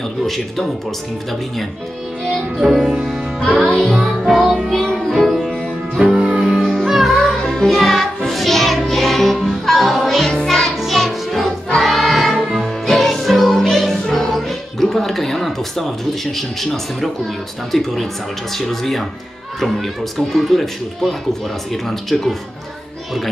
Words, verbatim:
Odbyło się w Domu Polskim w Dublinie. A ja powiem mu, jak przyjemnie kołysać się wśród fal, ty szumi, szumi. Grupa Arkajana powstała w dwa tysiące trzynastym roku i od tamtej pory cały czas się rozwija. Promuje polską kulturę wśród Polaków oraz Irlandczyków.